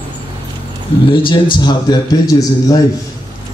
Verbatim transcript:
Legends have their pages in life.